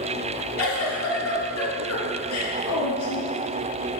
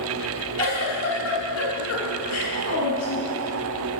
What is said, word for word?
(no speech)